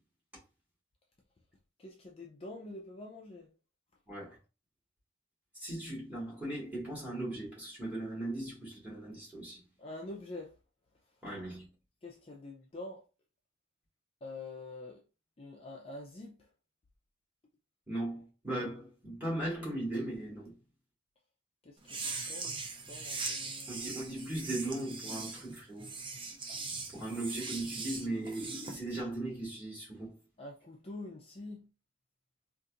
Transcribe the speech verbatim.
Qu'est-ce qui a des dents mais ne peut pas manger? Ouais. Si tu la reconnais et pense à un objet, parce que tu m'as donné un indice, du coup je te donne un indice toi aussi. Un objet. Ouais, mec. Qu'est-ce qui a des dents? Euh, une- un, un zip? Non. Bah, pas mal comme idée, mais non. Qu'est-ce qui a des dents mais ne peut pas On manger? dit, on dit plus des noms pour un truc, frérot. Pour un objet qu'on utilise, mais c'est les jardiniers qui l'utilisent souvent. Un couteau, une scie?